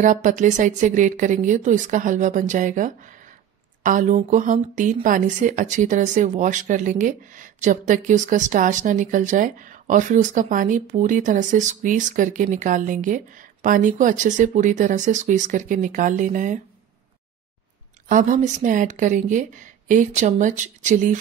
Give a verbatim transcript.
अगर आप पतले साइज से ग्रेट करेंगे तो इसका हलवा बन जाएगा। आलूओं को हम तीन पानी से अच्छी तरह से वॉश कर लेंगे जब तक कि उसका स्टार्च ना निकल जाए, और फिर उसका पानी पूरी तरह से स्क्वीज करके निकाल लेंगे। पानी को अच्छे से पूरी तरह से स्क्वीज करके निकाल लेना है। अब हम इसमें ऐड करेंगे एक चम्मच चिली